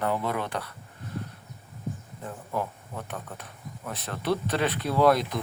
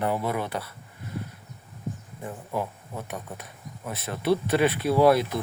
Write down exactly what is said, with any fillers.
на оборотах. О, отак от. Ось тут трішки ва і тут